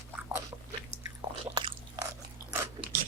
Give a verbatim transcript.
(no speech)